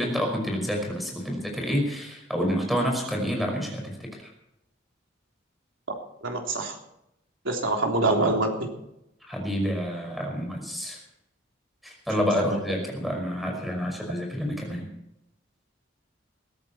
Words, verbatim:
انت اه كنت بتذاكر، بس كنت بتذاكر ايه او المحتوى نفسه كان ايه؟ لا مش هتفتكر. كلامك صح. تسلم يا محمود على المعلومات دي. حبيبي يا مهندس، يلا بقى روح ذاكر بقى، انا عارف ان انا عشان اذاكر انا كمان.